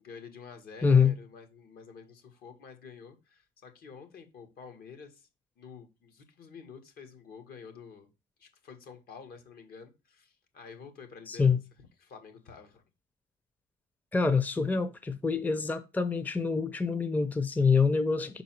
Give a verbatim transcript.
Ganhou ele de um a Uhum. zero, mais, mais ou menos no sufoco, mas ganhou. Só que ontem, pô, o Palmeiras, no, nos últimos minutos, fez um gol, ganhou do. Acho que foi do São Paulo, né? Se eu não me engano. Aí voltou aí pra Sim. liderança, que o Flamengo tava. Cara, surreal, porque foi exatamente no último minuto, assim. É um negócio que